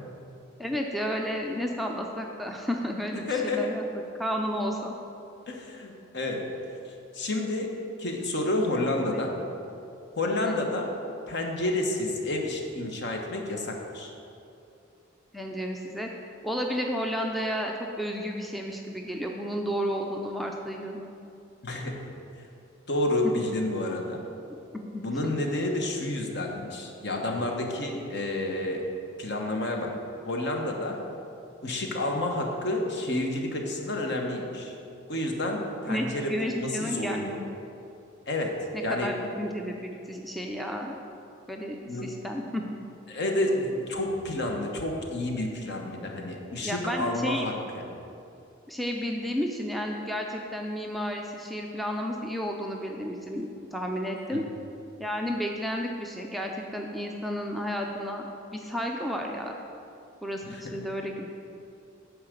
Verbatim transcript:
Evet ya, öyle ne sallasak da öyle bir şeyler yapsak, kanun olsa. Evet. Şimdiki soru Hollanda'dan. Hı. Hollanda'da penceresiz ev iş- inşa etmek yasaktır. Pencere size. Olabilir, Hollanda'ya çok özgü bir şeymiş gibi geliyor. Bunun doğru olduğunu varsayıyorum. Doğru bildin bu arada. Bunun nedeni de şu yüzdenmiş. Ya adamlardaki eee, planlamaya bak. Hollanda'da ışık alma hakkı şehircilik açısından önemliymiş. Bu yüzden Güneş, pencere güneş bulunması ışığının zorunlu. gelmesi. Evet, Ne kadar yani düşünceli bir şey ya. Böyle sistem. evet, evet, çok planlı, çok iyi bir plan bir de hani Ya ışık ben alma şey hakkı. şey bildiğim için, yani gerçekten mimarisi, şehir planlaması iyi olduğunu bildiğim için tahmin Hı ettim. hı. Yani beklendik bir şey. Gerçekten insanın hayatına bir saygı var ya. Burası için de öyle gibi.